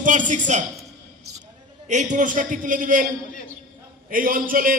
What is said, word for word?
super সিক্সার এই পুরস্কারটি তুলে দিবেন এই অঞ্চলের